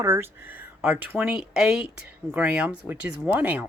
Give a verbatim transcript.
are twenty-eight grams, which is one ounce.